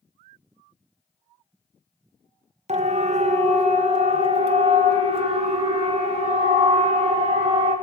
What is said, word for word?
(no speech)